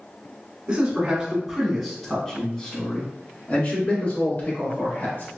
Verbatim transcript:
This is perhaps the prettiest touch in the story, and should make us all take off our hats